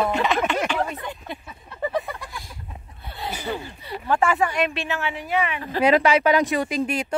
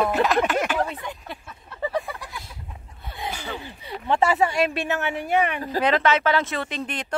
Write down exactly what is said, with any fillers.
Mataas ang M B ng ano niyan. Meron tayo palang shooting dito.